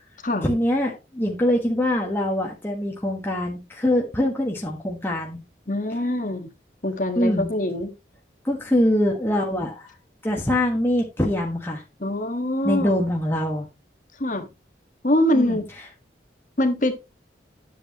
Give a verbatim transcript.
ทีค่ะเนี้ยหญิงก็เลยคิดว่าเราอ่ะจะมีโครงการเพิ่มเพิ่มขึ้นอีกสองโครงการอ่าโครงการอะไรอืมครับคุณหญิงก็คือเราอ่ะจะสร้างเมฆเทียมค่ะอ๋อในโดมของเราค่ะโอ้มันอืมมันเป็น